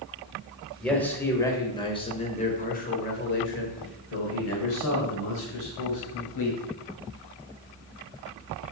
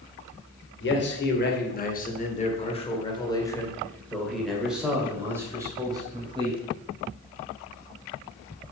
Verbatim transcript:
Yes, he recognized them in their partial revelation, though he never saw the monstrous host complete.